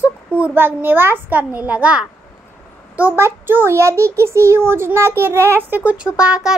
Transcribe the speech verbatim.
सुखपूर्वक निवास करने लगा। तो बच्चों, यदि किसी योजना के रहस्य को छुपाकर